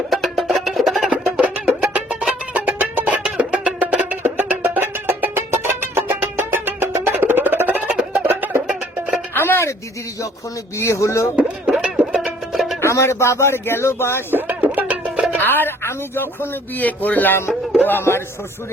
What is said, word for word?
আমার দিদির যখন বিয়ে হলো, আমার বাবার গেল বাস, আর আমি যখন বিয়ে করলাম ও আমার শ্বশুর